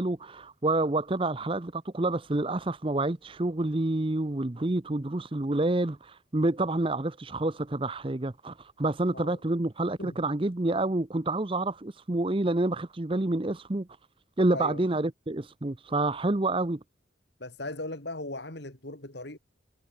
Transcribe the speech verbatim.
و- واتابع الحلقات بتاعته كلها، بس للاسف مواعيد شغلي والبيت ودروس الولاد م- طبعا ما عرفتش خالص اتابع حاجه. بس انا تابعت منه حلقه كده كان عاجبني قوي، وكنت عاوز اعرف اسمه ايه لان انا ما خدتش بالي من اسمه الا ايوه، بعدين عرفت اسمه، فحلو قوي. بس عايز اقول لك بقى هو عامل الدور بطريقه